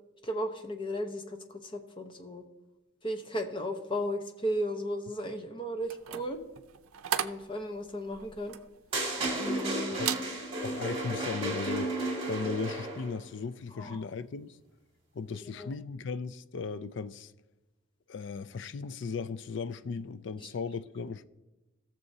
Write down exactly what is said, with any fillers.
ich glaube auch, ich finde generell dieses ganze Konzept von so Fähigkeitenaufbau, X P und so, das ist eigentlich immer recht cool. Und vor allem, wenn man was dann machen kann. Auch Items dann, bei solchen Spielen hast du so viele verschiedene Items und dass du schmieden kannst, äh, du kannst äh, verschiedenste Sachen zusammenschmieden und dann Zauber zusammenschmieden.